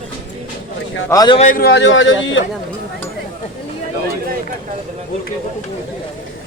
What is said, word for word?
ਆ ਜਾਓ ਵਾਹਿਗੁਰੂ, ਆ ਜਾਓ ਆ ਜਾਓ ਜੀ।